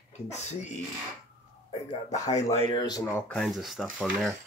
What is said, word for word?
You can see I got the highlighters and all kinds of stuff on there.